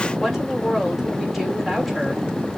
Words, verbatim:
What in the world would we do without her?